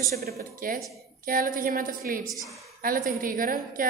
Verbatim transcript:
περπατικές και άλλοτε γεμάτα θλίψεις, άλλοτε γρήγορα και